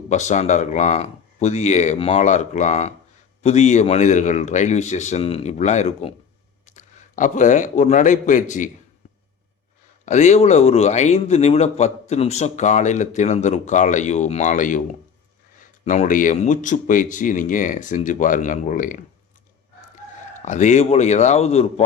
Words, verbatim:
Bus ஸ்டாண்டாக இருக்கலாம், புதிய மாலாக இருக்கலாம், புதிய மனிதர்கள், ரயில்வே ஸ்டேஷன் இப்படிலாம் இருக்கும். அப்போ ஒரு நடைப்பயிற்சி அதே போல் ஒரு ஐந்து நிமிடம் பத்து நிமிஷம் காலையில் தினந்தரும் காலையோ மாலையோ நம்முடைய மூச்சு பயிற்சி நீங்கள் செஞ்சு பாருங்கள் அன்பர்களே. அதே போல் ஏதாவது ஒரு